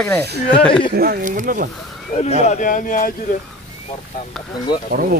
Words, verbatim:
Iya, yang bener lah. Aduh, hati-hati aja deh. Tunggu.